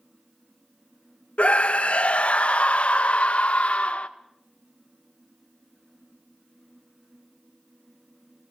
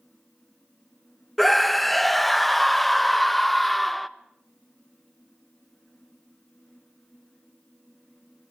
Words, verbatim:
(no speech)